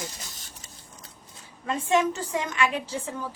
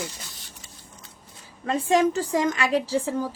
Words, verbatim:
এটা মানে same to same আগের ড্রেসের মতো